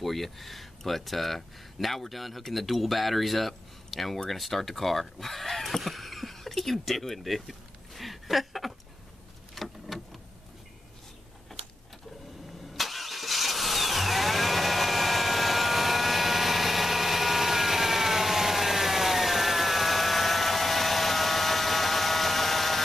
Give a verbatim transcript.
for you. But uh, now we're done hooking the dual batteries up, and we're gonna start the car. What are you doing, dude?